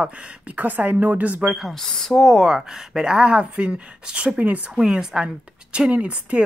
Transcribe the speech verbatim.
because I know this bird can soar, but I have been stripping its wings and chaining its tail